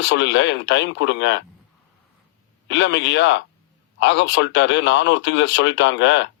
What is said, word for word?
சொல்லல, எனக்கு டைம் கொடுங்க. இல்ல மிகியா, ஆகப் சொல்லிட்டாரு, நானூறு தீர்க்கதரிசி சொல்லிட்டாங்க,